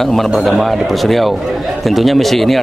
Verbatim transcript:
Umat beragama di Pulau Riau. Tentunya misi ini